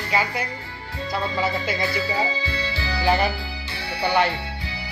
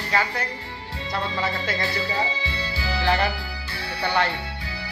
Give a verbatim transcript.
Ganteng, sahabat Malangketengan juga. Silakan kita live.